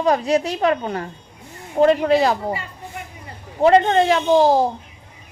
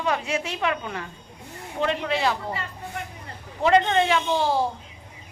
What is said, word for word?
বাবা যেতেই পারবো না, পড়ে ঠরে যাবো, পড়ে ঠরে যাবো।